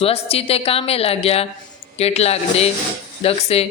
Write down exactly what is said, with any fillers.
સ્વશ્ચિતે કામે લાગ્યા. કેટલાક દે દક્ષે